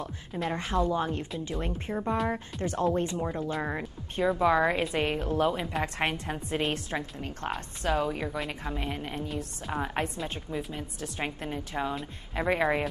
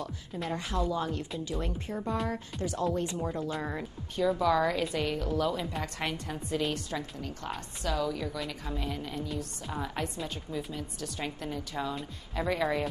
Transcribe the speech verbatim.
No matter how long you've been doing Pure Barre, there's always more to learn. Pure Barre is a low-impact, high-intensity strengthening class. So you're going to come in and use uh, isometric movements to strengthen and tone every area